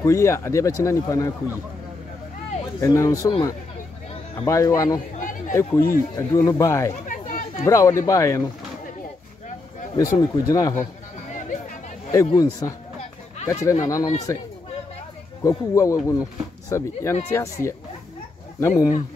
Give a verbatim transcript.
Koyi a ade be chena nipa na koyi. Enan so ma abayewa no ekoyi aduro no bae. Bra wo de bae no. Me so me kogina ho. Egu nsa. Ka kire na nanom se. Kwaku wa wagu no. Sabi yante ase. Na mum